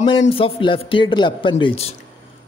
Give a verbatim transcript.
Prominence of left atrial appendage.